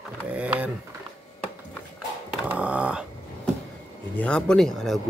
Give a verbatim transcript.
Keren. Wah, ini apa nih? Ada